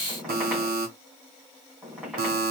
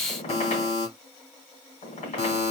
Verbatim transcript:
(no speech)